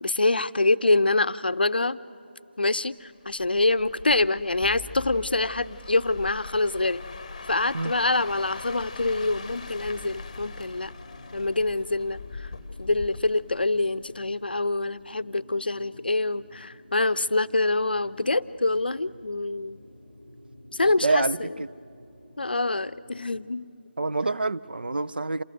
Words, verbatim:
بس هي احتاجت لي ان انا اخرجها، ماشي، عشان هي مكتئبة، يعني هي عايزة تخرج مش لاقي حد يخرج معاها خالص غيري. فقعدت بقى العب على اعصابها طول اليوم، ممكن انزل ممكن لا. لما جينا نزلنا فضل فضلت تقول لي انت طيبة قوي وانا بحبك ومش عارف ايه و... وانا وصلها كده اللي هو بجد والله. مم. بس انا مش لا، عادي حاسة. كده. اه. هو الموضوع حلو، هو الموضوع بصراحة بيجي